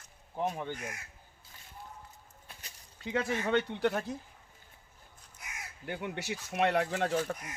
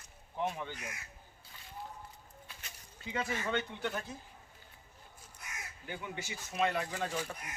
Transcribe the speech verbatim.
কম হবে জল। ঠিক আছে, এইভাবেই তুলতে থাকি। দেখুন বেশি সময় লাগবে না জলটা তুলতে।